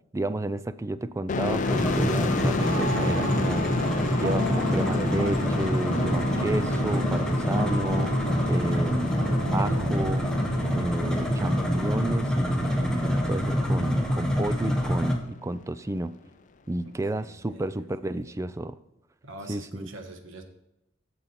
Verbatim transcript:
Digamos, en esta que yo te contaba, pues lleva como crema de leche, lleva queso, parmesano, eh, ajo, eh, champiñones, y puede ser con, con pollo y con, y con tocino. Y queda súper, súper delicioso. No, se Sí, sí. escucha, se escucha